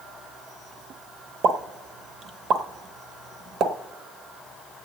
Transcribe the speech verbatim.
(no speech)